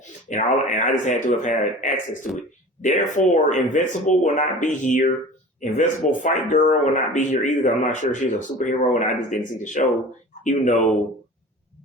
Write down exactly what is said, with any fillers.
and I and I just had to have had access to it. Therefore, Invincible will not be here. Invincible Fight Girl will not be here either. I'm not sure if she's a superhero, and I just didn't see the show, even though